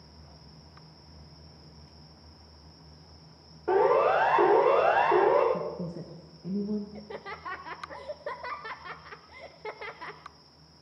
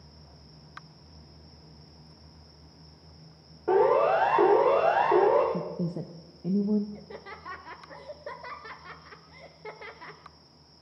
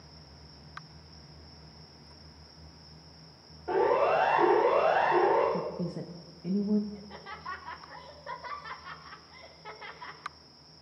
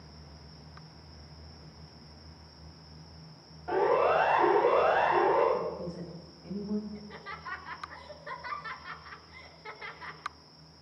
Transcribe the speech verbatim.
Is it anyone?